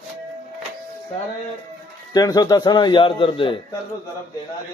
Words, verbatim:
तीन सौ दस ना यार दर्द